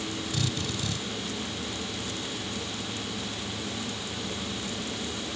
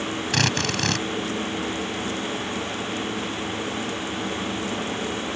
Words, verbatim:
(no speech)